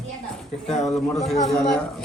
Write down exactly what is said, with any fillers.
একটা হলো মোটরসাইকেল